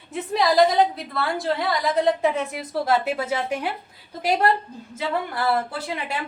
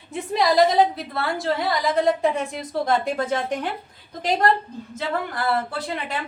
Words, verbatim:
जिसमें अलग अलग विद्वान जो है अलग अलग तरह से उसको गाते बजाते हैं। तो कई बार जब हम क्वेश्चन अटेम्प्ट